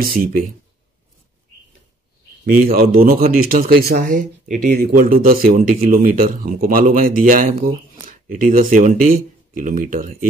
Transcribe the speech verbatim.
सी पे भी, और दोनों का डिस्टेंस कैसा है, it is equal to the seventy kilometre. हमको मालूम है, दिया है हमको, it is the seventy kilometre.